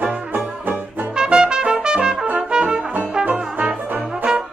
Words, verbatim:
(no speech)